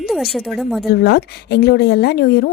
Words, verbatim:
இந்த வருஷத்தோட முதல் vlog. எங்களோட எல்லா நியூ இயரும்